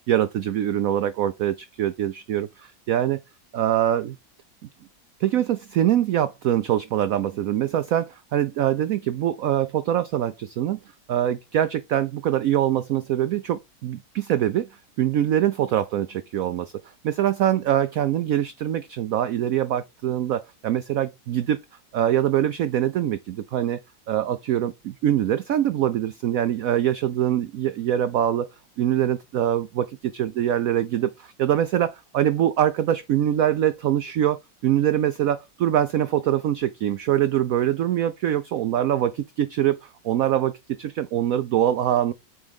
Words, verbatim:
yaratıcı bir ürün olarak ortaya çıkıyor diye düşünüyorum. Yani, aaa, peki mesela senin yaptığın çalışmalardan bahsedelim. Mesela sen, hani, aaa, dedin ki bu, eee, fotoğraf sanatçısının, aaa, gerçekten bu kadar iyi olmasının sebebi çok bi bir sebebi ünlülerin fotoğraflarını çekiyor olması. Mesela sen, aaa, kendini geliştirmek için daha ileriye baktığında, ya, mesela gidip, aaa, ya da böyle bir şey denedin mi? Gidip, hani, eee, atıyorum ü ünlüleri sen de bulabilirsin. Yani, eee, yaşadığın ye yere bağlı, ünlülerin t aaa, vakit geçirdiği yerlere gidip ya da mesela, hani, bu arkadaş ünlülerle tanışıyor, ünlüleri mesela, "Dur ben senin fotoğrafını çekeyim, şöyle dur, böyle dur." mu yapıyor yoksa onlarla vakit geçirip, onlarla vakit geçirirken onları doğal an